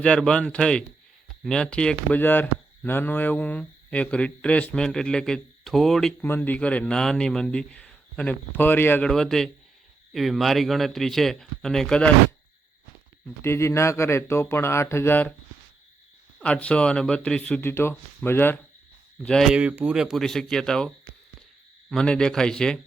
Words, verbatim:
બજાર બંધ થઈ ત્યાંથી એક બજાર નાનું એવું એક રિટ્રેસમેન્ટ એટલે કે થોડીક મંદી કરે, નાની મંદી, અને ફરી આગળ વધે એવી મારી ગણતરી છે. અને કદાચ તેજી ના કરે તો પણ આઠ હજાર આઠસો અને બત્રીસ સુધી તો બજાર જાય એવી પૂરેપૂરી શક્યતાઓ મને દેખાય છે.